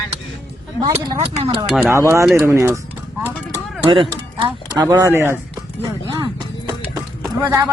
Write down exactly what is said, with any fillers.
भाजीला राहत नाही मला वाटतं. आबाळ आले रे म्हणे आज. आबाळ आले आज. रोज आबाळ